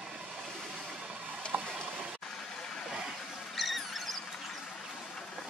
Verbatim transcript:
(no speech)